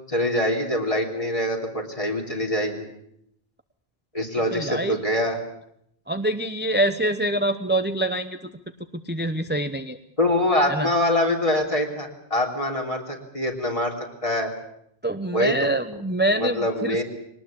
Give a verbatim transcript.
चली जाएगी, जब लाइट नहीं रहेगा तो परछाई भी चली जाएगी। इस तो लॉजिक से तो लाइट, गया। अब देखिए ये ऐसे ऐसे अगर आप लॉजिक लगाएंगे तो तो फिर तो कुछ चीजें भी सही नहीं है तो वो है ना। आत्मा वाला भी तो ऐसा ही था, आत्मा न मर सकती है न मार सकता है। तो वही तो मैं मैंने मतलब फिर मेन